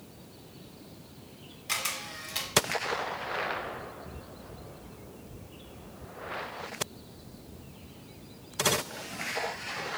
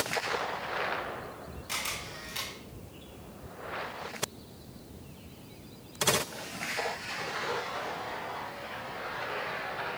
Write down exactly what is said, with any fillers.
(no speech)